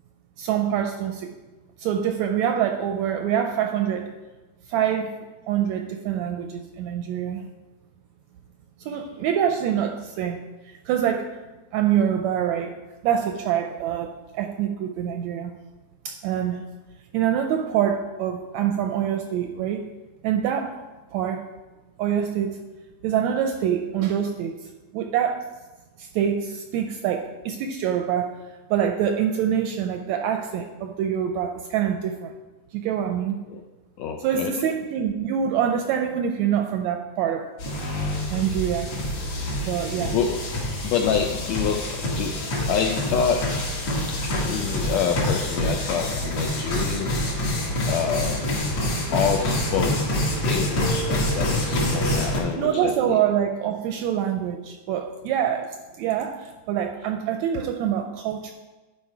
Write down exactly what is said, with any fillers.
Some parts don't speak. So different. We have like over, we have five hundred, five hundred different languages in Nigeria. So maybe I should say not the same. Because like I'm Yoruba, right? That's a tribe, uh, ethnic group in Nigeria. And in another part of, I'm from Oyo State, right? And that part, Oyo State, there's another state, Ondo State. With that state speaks like, it speaks Yoruba, but like the intonation, like the accent of the Yoruba is kind of different. Do you get what I mean? So it's the Okay. same thing. You would understand even if you're not from that part of Nigeria. But yeah. Well, but like, look, dude, I thought, uh, personally, I thought Nigerians uh, all spoke English instead of speaking that No, language. I that's think. our like official language. But yeah, yeah. But like I'm, I think we're talking about culture.